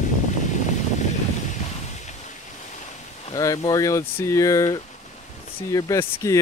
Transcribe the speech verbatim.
All right, Morgan, let's see your see your best ski.